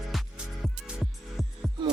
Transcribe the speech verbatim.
(no speech)